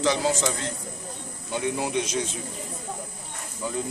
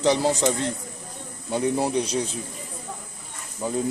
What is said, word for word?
totalement sa vie dans le nom de Jésus. Dans le